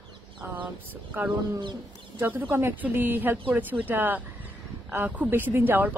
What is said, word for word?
কারণ যতটুকু আমি অ্যাকচুয়ালি হেল্প করেছি ওটা খুব বেশি দিন যাওয়ার